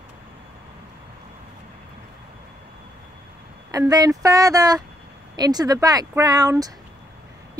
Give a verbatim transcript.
And then further into the background